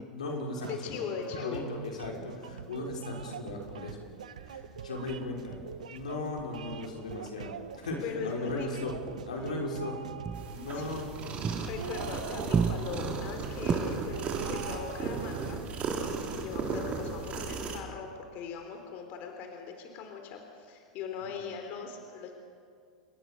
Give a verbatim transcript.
No, no, exacto. De chivo, de chivo. Exacto. Uno está acostumbrado por eso. Yo me di cuenta. No, no, no, eso es demasiado. A mí me gustó. A mí me gustó. No. Recuerdo también cuando una que yo me acuerdo que nos vamos en el carro porque íbamos como para el cañón de Chicamocha y uno veía los, los